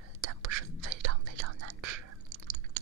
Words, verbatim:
但不是非常非常难吃。